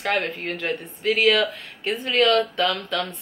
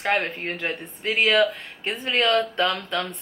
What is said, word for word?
Subscribe if you enjoyed this video. Give this video a thumb thumbs